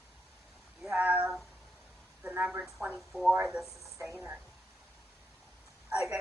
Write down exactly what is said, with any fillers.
You have the number twenty-four, the sustainer. Like I